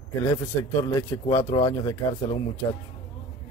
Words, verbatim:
que el jefe sector le eche cuatro años de cárcel a un muchacho.